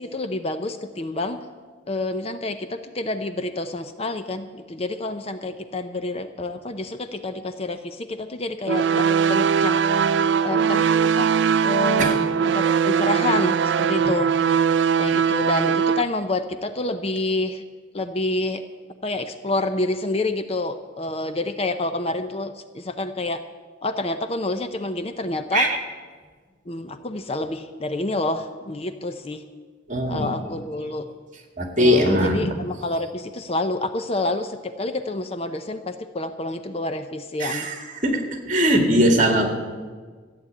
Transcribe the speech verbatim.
Itu lebih bagus ketimbang, eee, misalkan kayak kita tuh tidak diberitahu sama sekali kan, gitu. Jadi kalau misalkan kayak kita beri re eee, apa, justru ketika dikasih revisi kita tuh jadi kayak dapat pencera eee, apa, eee, dapat pencerahan, seperti itu. Kayak gitu, dan itu kan membuat kita tuh lebih lebih, apa ya, explore diri sendiri gitu. Eee, jadi kayak kalau kemarin tuh misalkan kayak, "Oh ternyata aku nulisnya cuman gini, ternyata, mmm, aku bisa lebih dari ini loh," gitu sih. Kalau aku Oh, dulu. berarti Eee, emang jadi emang kalau revisi itu selalu aku selalu setiap kali ketemu sama dosen pasti pulang-pulang itu bawa revisian. Iya sama.